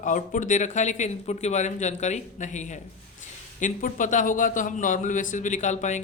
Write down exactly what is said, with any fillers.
Output दे रखा है लेकिन इनपुट के बारे में जानकारी नहीं है। इनपुट पता होगा तो हम नॉर्मल बेसिस भी निकाल पाएंगे।